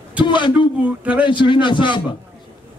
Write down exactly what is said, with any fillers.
Tua ndugu tarehe ishirini na saba